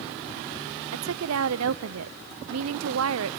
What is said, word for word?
I took it out and opened it, meaning to wire it